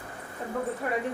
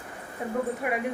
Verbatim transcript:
तर बघू थोड्या दिवस